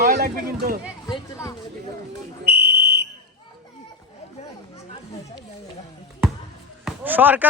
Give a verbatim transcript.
ভয় লাগবে কিন্তু সরকার